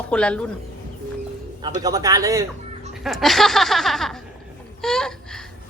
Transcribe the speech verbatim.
คนละรุ่นเอาเป็นกรรมการเลย